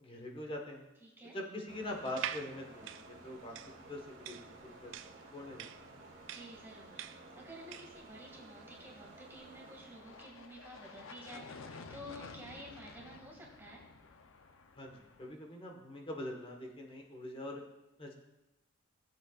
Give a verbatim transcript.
गहरे भी हो जाते हैं। ठीक तो है। जब किसी की ना बात की अहमियत मिलती है तो बातचीत खुल सकती है, खुलकर बोलने लगते हैं। जी ज़रूर। अगर है ना किसी बड़ी चुनौती के वक़्त टीम में कुछ लोगों की भूमिका बदल दी जाए, तो क्या ये फ़ायदेमंद हो सकता है? हाँ जी, कभी-कभी ना भूमिका बदलना देखिए नई ऊर्जा और